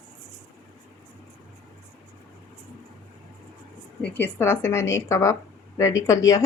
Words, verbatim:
देखिए इस तरह से मैंने एक कबाब रेडी कर लिया है।